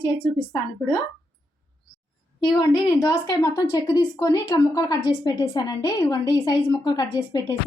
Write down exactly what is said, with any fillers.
చేసి చూపిస్తాను ఇప్పుడు. ఇవ్వండి నేను దోసకాయ మొత్తం చెక్కు తీసుకొని ఇట్లా ముక్కలు కట్ చేసి పెట్టేశానండి. ఇవ్వండి ఈ సైజు ముక్కలు కట్ చేసి పెట్టేసాను.